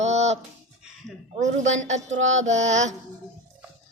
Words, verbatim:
عربا أترابا